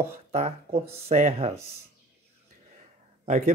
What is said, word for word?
cortar com serras. Aqui